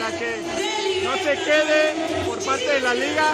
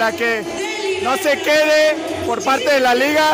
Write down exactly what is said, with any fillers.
para que no se quede por parte de la liga.